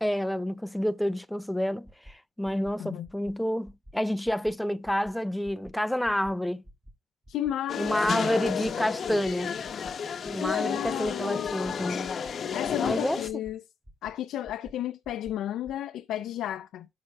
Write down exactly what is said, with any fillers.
É, ela não conseguiu ter o descanso dela, mas nossa, Uhum. foi muito. A gente já fez também casa de casa na árvore, Que uma árvore massa! de castanha, uma árvore de castanha que ela tinha também. Essa eu Mas nunca é assim. fiz. Aqui, tinha, aqui tem muito pé de manga e pé de jaca.